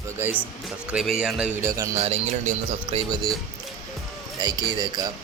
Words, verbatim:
അപ്പോൾ guys subscribe ചെയ്യാണ്ട് video കാണുന്ന ആരെങ്കിലും ഉണ്ടെങ്കിൽ ഒന്ന് സബ്സ്ക്രൈബ് ചെയ്ത് ലൈക്ക് ചെയ്തേക്കാം.